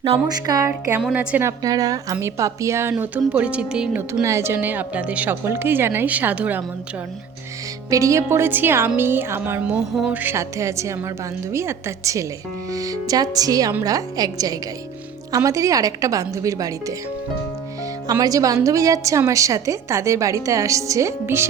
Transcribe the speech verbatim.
নমস্কার, কেমন আছেন আপনারা? আমি পাপিয়া নতুন পরিচিতির নতুন আয়োজনে আপনাদের সকলকেই জানাই সাদর আমন্ত্রণ। পেরিয়ে পড়েছি আমি, আমার মোহর, সাথে আছে আমার বান্ধবী আর তার ছেলে। যাচ্ছি আমরা এক জায়গায়, আমাদেরই আর একটা বান্ধবীর বাড়িতে। আমার যে বান্ধবী যাচ্ছে আমার সাথে, তাদের বাড়িতে আসছে বিশেষ